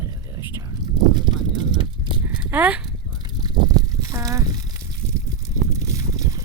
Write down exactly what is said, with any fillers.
है हाँ